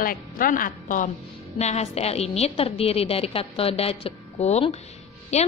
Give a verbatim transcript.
elektron atom. Nah, H C l ini terdiri dari katoda cekung yang